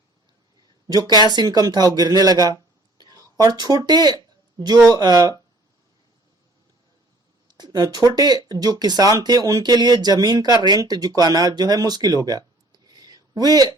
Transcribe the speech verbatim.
जो cash income था वो गिरने लगा, और छोटे जो छोटे जो किसान थे उनके लिए जमीन का रेंट चुकाना जो है मुश्किल हो गया। वे